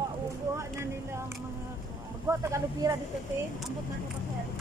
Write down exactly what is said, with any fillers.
Uguha na nila ang mga... Magwa, tagalupira dito, Tin. Ambot na ito kasi